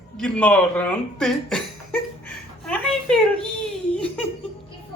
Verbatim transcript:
Ignorante. Ai, feliz.